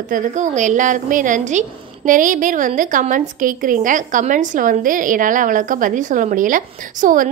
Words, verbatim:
கொடுத்ததுக்கு உங்கள் எல்லாருக்குமே நன்றி. நிறைய பேர் வந்து கமெண்ட்ஸ் கேட்குறீங்க. கமெண்ட்ஸில் வந்து என்னால் அவ்வளோக்கா பதில் சொல்ல முடியல. ஸோ வந்து